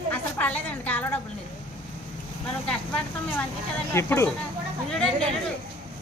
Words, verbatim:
అసలు పడలేదండి కాలువ డబ్బులు మీరు మనం కష్టపడతాం మేము అంతే కదండి. ఇప్పుడు